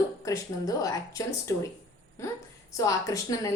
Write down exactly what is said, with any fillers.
ಕೃಷ್ಣಂದು actual story. So ಆ ಕೃಷ್ಣನೆಲ್ಲ